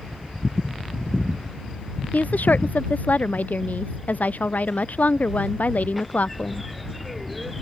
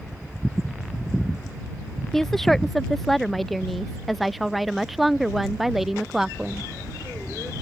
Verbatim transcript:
Use the shortness of this letter, my dear niece, as I shall write a much longer one by Lady Maclaughlan.